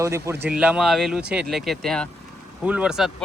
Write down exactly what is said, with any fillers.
છોટાઉદેપુર જિલ્લામાં આવેલું છે, એટલે કે ત્યાં ફૂલ વરસાદ